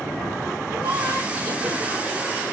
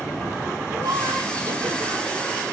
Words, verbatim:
(no speech)